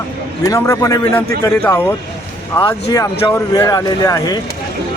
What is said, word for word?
विनम्रपणे विनंती करीत आहोत, आज जी आमच्यावर वेळ आलेली आहे